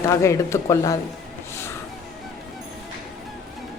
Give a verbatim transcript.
எடுத்துக்கொள்ளாது.